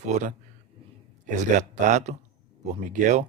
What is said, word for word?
fora resgatado por Miguel